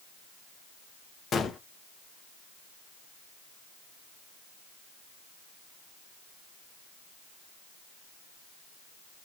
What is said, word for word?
(no speech)